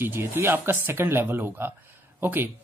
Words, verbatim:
कीजिए, तो ये आपका सेकंड लेवल होगा। ओके,